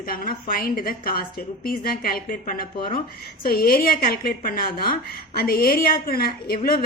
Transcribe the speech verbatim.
இருக்காங்கன்னா find the cost rupees தான் calculate பண்ண போறோம். ஸோ ஏரியா கால்குலேட் பண்ணாதான் அந்த ஏரியாவுக்கு எவ்வளோ